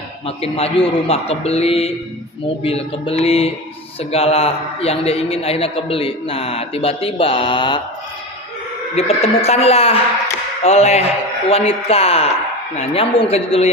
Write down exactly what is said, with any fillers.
makin maju, rumah kebeli, mobil kebeli, segala yang dia ingin akhirnya kebeli. Nah, tiba-tiba dipertemukanlah oleh wanita. Nah, nyambung ke judul